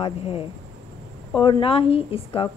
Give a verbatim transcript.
है और ना ही इसका